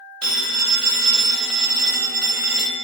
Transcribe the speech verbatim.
(no speech)